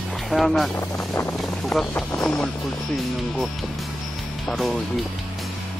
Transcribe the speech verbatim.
다양한 조각 작품을 볼 수 있는 곳, 바로 이